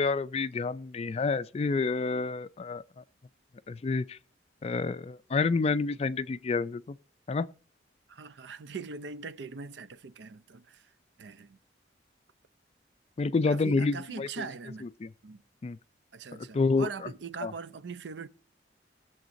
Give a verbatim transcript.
यार अभी ध्यान नहीं है ऐसे। अ, अ, अ, ऐसे आयरन मैन भी साइंटिफिक किया वैसे तो, है ना। हाँ हाँ, देख लेते हैं, इंटरटेनमेंट साइंटिफिक है वो तो है। मेरे को ज्यादा काफी नॉलेज काफी अच्छा है माइथोलॉजी में आयरन से मैन। होती है। हम्म। अच्छा अच्छा, तो और आप एक आप हाँ, और अपनी फेवरेट